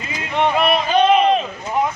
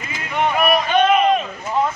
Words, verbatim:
Oh, oh, oh.